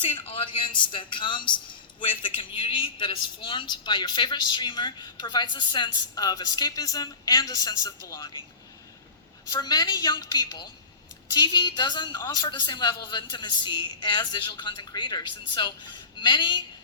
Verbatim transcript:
An audience that comes with the community that is formed by your favorite streamer provides a sense of escapism and a sense of belonging. For many young people, T V doesn't offer the same level of intimacy as digital content creators, and so many